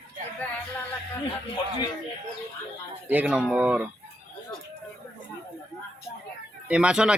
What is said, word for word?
এক নম্বর এই মাছ না